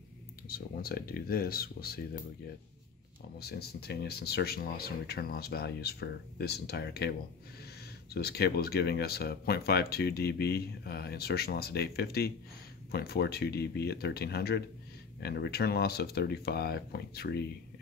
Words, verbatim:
So once I do this, we'll see that we get almost instantaneous insertion loss and return loss values for this entire cable. So this cable is giving us a zero point five two D B uh, insertion loss at eight fifty, zero point four two D B at thirteen hundred, and a return loss of thirty-five point three